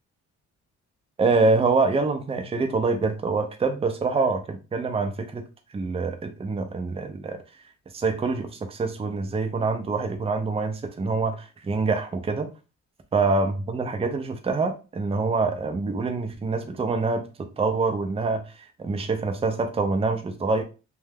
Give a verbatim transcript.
آه هو يلا نتناقش، يا ريت والله بجد. هو كتاب بصراحة كان بيتكلم عن فكرة ال ال ال ال السايكولوجي اوف سكسس، وان ازاي يكون عنده واحد يكون عنده مايند سيت ان هو ينجح وكده. فمن ضمن الحاجات اللي شفتها ان هو بيقول ان في ناس بتؤمن انها بتتطور، وانها مش شايفة نفسها ثابتة، وانها مش بتتغير.